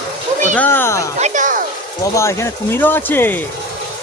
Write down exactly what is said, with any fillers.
কোথায় বাবা, এখানে কুমিরও আছে।